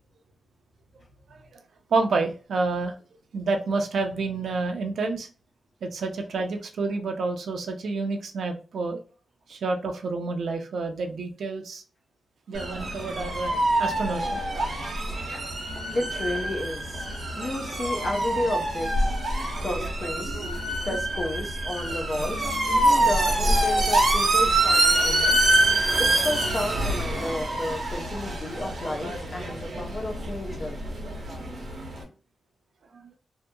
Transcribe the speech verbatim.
Pompeii. Uh, that must have been uh, intense. It's such a tragic story, but also such a unique snap uh, shot of Roman life. Uh, the details they have uncovered are uh, astonishing. It really is. You see everyday objects, crossbows, frescoes on the walls, even the imprint of people's tiny moments. It's a stark reminder of the fragility of life and the power of nature.